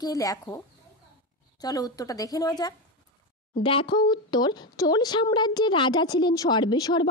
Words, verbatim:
কে লেখো? চলো উত্তরটা দেখে নেওয়া যাক। দেখো উত্তর, চোল সাম্রাজ্যের রাজা ছিলেন সর্বেসর্বা